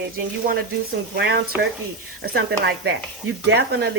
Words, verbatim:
and you want to do some ground turkey or something like that, you definitely